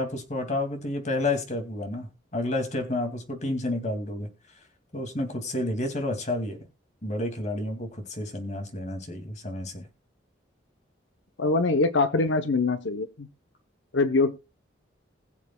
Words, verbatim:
आप उसको हटाओगे तो ये पहला स्टेप हुआ ना, अगला स्टेप में आप उसको टीम से निकाल दोगे। तो उसने खुद से ले लिया, चलो अच्छा भी है, बड़े खिलाड़ियों को खुद से संन्यास लेना चाहिए समय से। और वो नहीं, एक आखिरी मैच मिलना चाहिए, ट्रिब्यूट